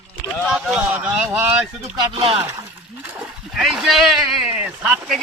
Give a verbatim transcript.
ভাই শুধু কাতলা এই যে সাত কেজি